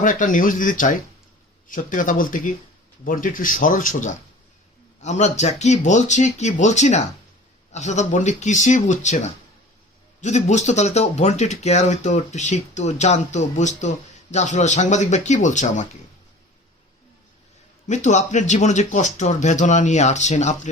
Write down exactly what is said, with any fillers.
এখন একটা নিউজ দিতে চাই। সত্যি কথা বলতে কি বন্টি একটু সরল সোজা, আমরা যা কি বলছি কি বলছি না আসলে তো বন্টি কিছুই বুঝছে না। যদি বুঝতো তাহলে তো বন্টি একটু কেয়ার হইতো, একটু শিখতো, জানতো, বুঝতো যে আসলে সাংবাদিক ভাই কি বলছে আমাকে। মিতু, আপনার জীবনে যে কষ্ট বেদনা নিয়ে আসছেন, আপনি